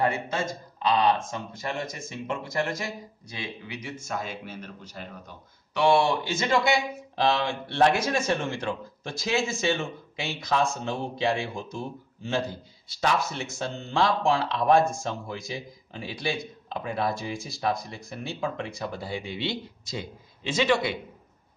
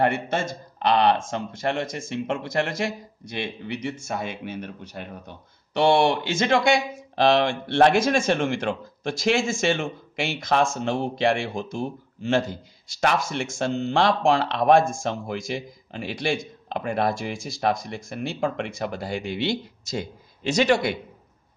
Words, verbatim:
આ રીતના જ આ સમ પૂછાયેલો છે, સિમ્પલ પૂછાયેલો છે, જે વિદ્યુત સહાયકની અંદર પૂછાયેલો હતો. તો ઇઝ ઇટ ઓકે? લાગે છે ને સહેલું મિત્રો? તો છે જ સહેલું, કંઈ ખાસ નવું ક્યારેય હોતું નથી. સ્ટાફ સિલેક્શનમાં પણ આવા જ સમ હોય છે અને એટલે જ આપણે રાહ જોઈએ છીએ સ્ટાફ સિલેક્શનની પણ પરીક્ષા બધાએ દેવી છે. Is it okay?